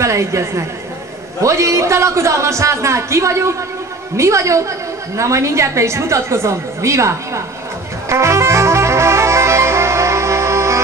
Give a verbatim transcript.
beleegyeznek. Hogy én itt a lakodalmas háznál ki vagyok? Mi vagyok? Na majd mindjárt te is mutatkozom. Viva!